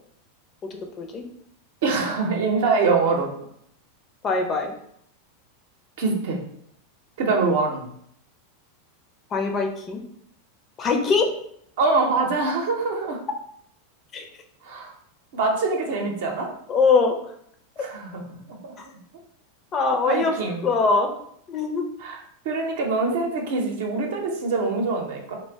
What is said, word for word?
어떻게 풀지? 인사의 영어로. 바이바이. 비슷해. 그 다음에 와로. 바이바이킹? 바이킹? 어, 맞아. 맞추니까 재밌지 않아? 어. 아, 어이없어. 그러니까 넌센스 퀴즈지. 우리 때는 진짜 너무 좋아한다니까.